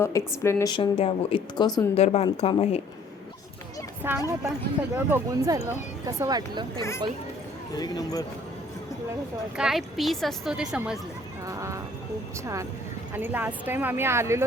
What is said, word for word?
Explanation द्यावं, इतकं सुंदर बांधकाम आहे. सांग आता, सगळं बघून झालं, कसं वाटलं टेम्पल? एक नंबर. काय पीस असतो ते समजलं. हां, खूप छान. आणि लास्ट टाइम आम्ही आलेलो